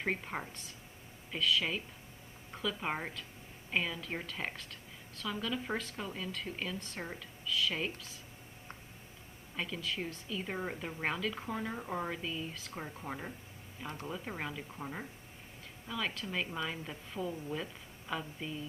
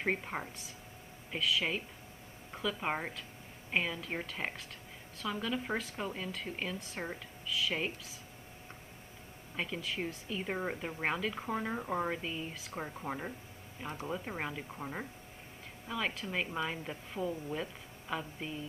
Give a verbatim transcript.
three parts: a shape, clip art, and your text. So I'm going to first go into Insert Shapes. I can choose either the rounded corner or the square corner. I'll go with the rounded corner. I like to make mine the full width of the